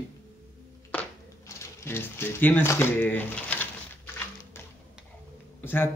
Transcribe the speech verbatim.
este, tienes que, o sea,